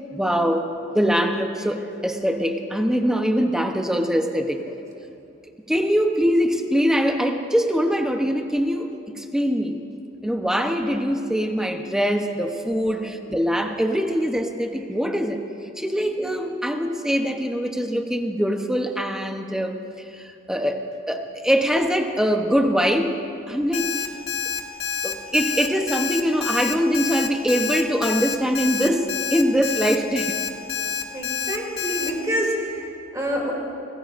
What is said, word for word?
Wow, the lamp looks so aesthetic. I'm like, now even that is also aesthetic. Can you please explain? I, I just told my daughter, you know, can you explain me? You know, why did you say my dress, the food, the lamp, everything is aesthetic? What is it? She's like, um, I would say that, you know, which is looking beautiful and um, uh, uh, it has that uh, good vibe. I'm like, it, it is something, you know, I don't think so I'll be able to understand in this in this lifetime. Exactly, because uh,